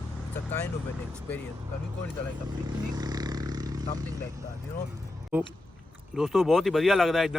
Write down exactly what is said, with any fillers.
It's a kind of an experience. Can we call it like a picnic? Something like that, you know. दोस्तों बहुत ही बढ़िया लग रहा है।